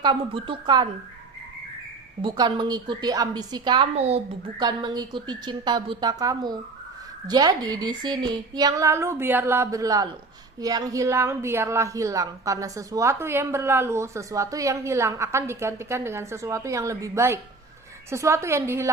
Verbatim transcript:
kamu butuhkan. Bukan mengikuti ambisi kamu, bukan mengikuti cinta buta kamu. Jadi di sini yang lalu biarlah berlalu, yang hilang biarlah hilang, karena sesuatu yang berlalu, sesuatu yang hilang akan digantikan dengan sesuatu yang lebih baik. Sesuatu yang dihilang